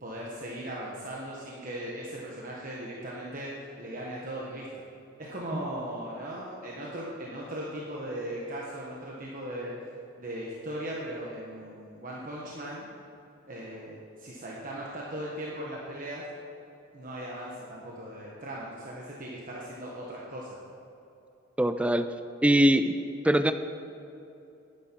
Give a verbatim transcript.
poder seguir avanzando sin que ese personaje directamente le gane a todos y listo. Es como, ¿no? En otro, en otro tipo de caso, en otro tipo de, de historia, pero en One Punch Man, eh, si Saitama está todo el tiempo en las peleas, no hay avance tampoco de trama. O sea, ese tiene que estar haciendo otras cosas. Total. Y, pero te-